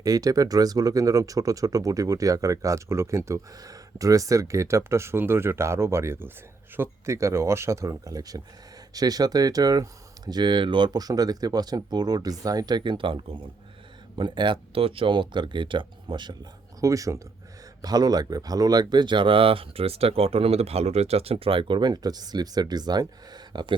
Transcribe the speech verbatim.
এই টাইপের ড্রেসগুলো কিন্তু এরকম ছোটো ছোটো বুটি বুটি আকারের কাজগুলো কিন্তু ড্রেসের গেট আপটা সৌন্দর্যটা আরও বাড়িয়ে তুলছে। সত্যিকারে অসাধারণ কালেকশন। সেই সাথে এটার যে লোয়ার পোর্শনটা দেখতে পাচ্ছেন পুরো ডিজাইনটাই কিন্তু আনকমন, মানে এত চমৎকার গেট আপ, মাশাআল্লাহ খুবই সুন্দর। ভালো লাগবে ভালো লাগবে যারা ড্রেসটা কটনের মধ্যে ভালো ড্রেস চাচ্ছেন ট্রাই করবেন। এটা হচ্ছে স্লিভসের ডিজাইন, আপনি